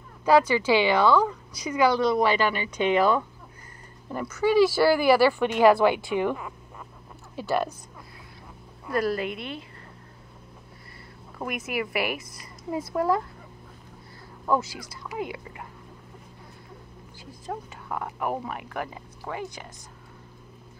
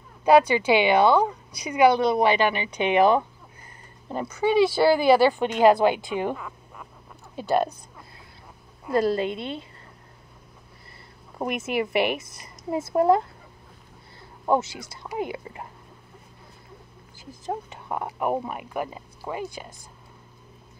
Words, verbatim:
That's her tail. She's got a little white on her tail. And I'm pretty sure the other footy has white too. It does. Little lady. Can we see her face, Miss Willa? Oh, she's tired. She's so tired. Oh my goodness gracious.